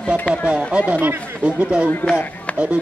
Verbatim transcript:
Papa, Papa, Obano, Oguta Ugra,